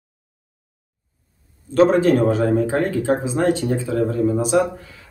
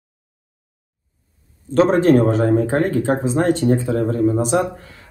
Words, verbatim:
Добрый день, уважаемые коллеги! Как вы знаете, некоторое время назад